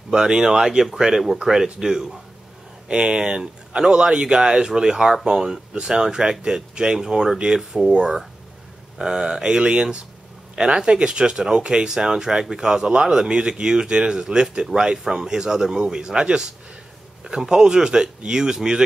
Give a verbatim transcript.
But, you know, I give credit where credit's due. And I know a lot of you guys really harp on the soundtrack that James Horner did for uh, Aliens. And I think it's just an okay soundtrack because a lot of the music used in it is lifted right from his other movies. And I just, composers that use music